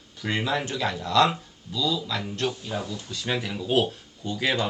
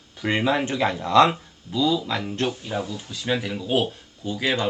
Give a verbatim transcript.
불만족이 아니라 무만족이라고 보시면 되는 거고, 그게 바로